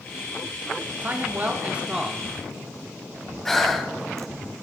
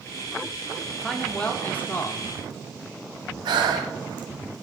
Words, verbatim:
Tie him well and strong.